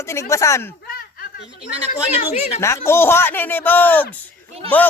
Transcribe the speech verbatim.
Tinigbasan. Ina nakuha ni Bogs. Nakuha ni ni Bogs. Bogs.